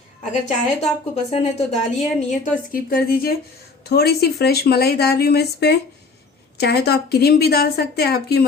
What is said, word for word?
अगर चाहे तो आपको पसंद है तो डालिए, नहीं है तो स्किप कर दीजिए। थोड़ी सी फ्रेश मलाई डाल रही हूँ मैं इस पर, चाहे तो आप क्रीम भी डाल सकते हैं, आपकी